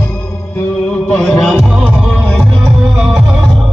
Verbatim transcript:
(no speech)